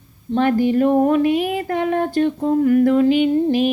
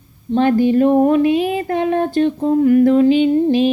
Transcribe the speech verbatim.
మదిలోనే తలచుకుందు నిన్నే